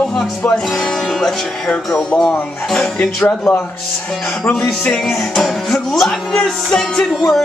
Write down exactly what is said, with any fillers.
Mohawks, but you let your hair grow long in dreadlocks, releasing London-scented words.